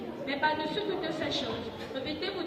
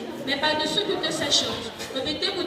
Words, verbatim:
Mais par-dessus toutes ces choses, le